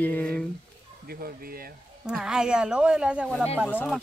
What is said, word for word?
Bien. Dijo el video. Ay, aló, le hace agua a la paloma.